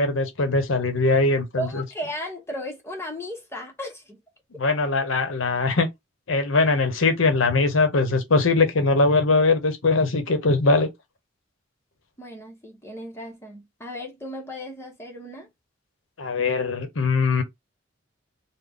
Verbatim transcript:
después de salir de ahí, entonces... ¿Cómo que antro? Es una misa. Bueno, la, la, la, el, bueno, en el sitio, en la misa, pues es posible que no la vuelva a ver después, así que pues vale. Bueno, sí, tienes razón. A ver, ¿tú me puedes hacer una? A ver, mmm,